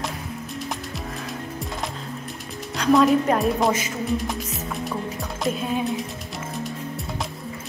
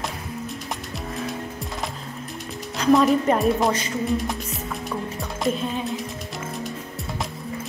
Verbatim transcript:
हमारे प्यारे वॉशरूम्स आपको दिखाते हैं।